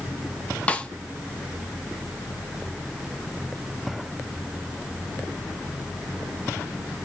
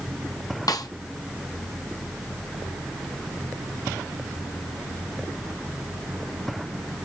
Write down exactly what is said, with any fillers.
(no speech)